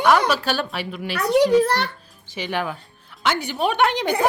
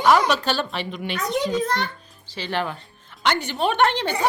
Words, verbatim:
Al bakalım. Ay dur neyse şunun üstüne şeyler var. Anneciğim oradan yeme.